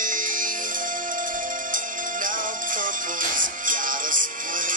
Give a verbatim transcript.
Now purple's got us split.